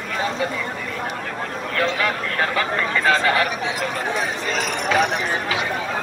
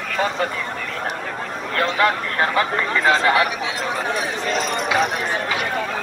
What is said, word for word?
یو داسې شربت دی چې دا د هر